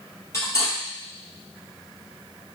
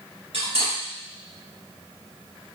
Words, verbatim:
(no speech)